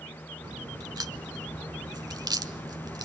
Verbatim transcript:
(no speech)